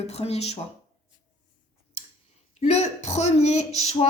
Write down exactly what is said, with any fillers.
le premier choix. Le premier choix